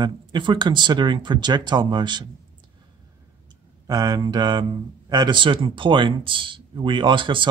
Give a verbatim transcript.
If we're considering projectile motion, and um, at a certain point we ask ourselves,